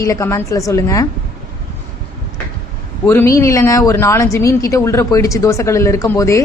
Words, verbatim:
கீழே கமெண்ட்ஸில் சொல்லுங்கள். ஒரு மீன் இல்லைங்க, ஒரு நாலஞ்சு மீன் கிட்ட உள்ள போயிடுச்சு தோசைக்கல்லில் இருக்கும் போதே.